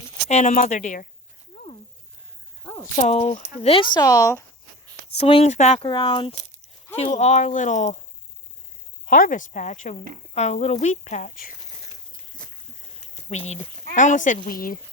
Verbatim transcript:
and a mother deer. Oh. Oh. So this all swings back around hey. to our little harvest patch, our little wheat patch. Weed. I almost said weed.